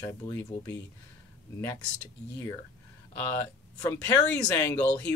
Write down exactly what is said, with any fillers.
I believe will be next year. Uh, from Perry's angle, he